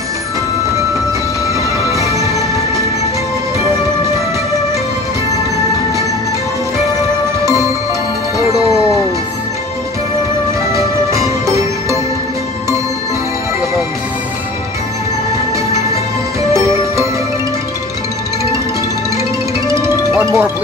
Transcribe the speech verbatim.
One more, please.